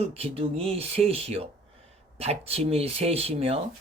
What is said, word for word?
기둥이 셋이요. 받침이 셋이며